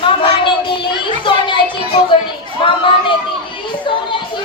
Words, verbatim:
मामाने दिली सोन्याची फुगडी, मामाने दिली सोन्याची